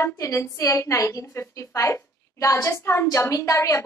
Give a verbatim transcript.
tenancy Act nineteen fifty-five, Rajasthan Jamindari